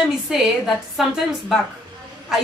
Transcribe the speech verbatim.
Let me say that sometimes back